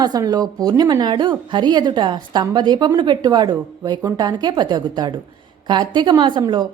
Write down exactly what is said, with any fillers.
మాసంలో పూర్ణిమ నాడు హరి ఎదుట స్తంభదీపమును పెట్టువాడు వైకుంఠానికే పతగుతాడు. కార్తీక మాసంలో